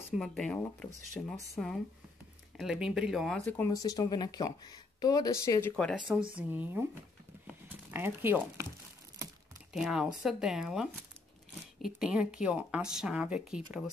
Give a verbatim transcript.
cima dela, pra vocês terem noção. Ela é bem brilhosa, e como vocês estão vendo aqui, ó, toda cheia de coraçãozinho. Aí, aqui, ó, tem a alça dela. E tem aqui, ó, a chave aqui pra